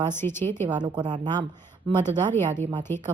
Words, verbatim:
વાસી છે તેવા લોકોના નામ મતદાર યાદીમાંથી